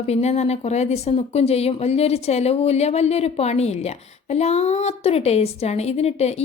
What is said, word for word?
പിന്നെ എന്ന് പറഞ്ഞാൽ കുറേ ദിവസം നിൽക്കും ചെയ്യും, വലിയൊരു ചിലവുമില്ല, വലിയൊരു പണിയില്ല, വല്ലാത്തൊരു ടേസ്റ്റാണ് ഇതിന്.